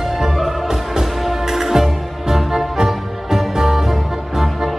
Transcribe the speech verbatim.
(no speech)